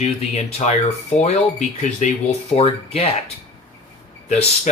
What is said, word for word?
do the entire foil because they will forget the spell.